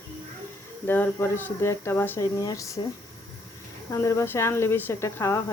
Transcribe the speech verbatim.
দেওয়ার পরে শুধু একটা বাসায় নিয়ে আসছে। আমাদের বাসায় আনলে বেশি একটা খাওয়া হয়।